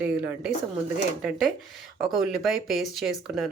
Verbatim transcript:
టీలో అండి. సో ముందుగా ఏంటంటే ఒక ఉల్లిపాయ పేస్ట్ చేసుకున్నాను.